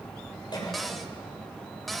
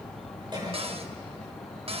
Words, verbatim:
you